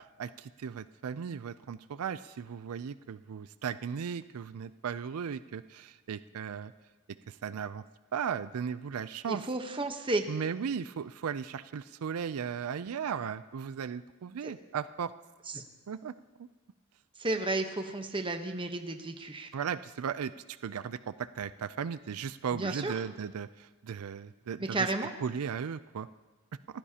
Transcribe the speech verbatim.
à quitter votre famille, votre entourage, si vous voyez que vous stagnez, que vous n'êtes pas heureux et que et que et que ça n'avance pas, donnez-vous la Il chance. faut foncer. Mais oui, il faut il faut aller chercher le soleil, heu, ailleurs, vous allez le trouver à force. C c'est vrai, il faut foncer, la vie mérite d'être vécue. Voilà et puis c'est pas et puis tu peux garder contact avec ta famille, tu es juste pas Bien obligé sûr. de de de de de Mais de rester carrément. collé à eux, quoi.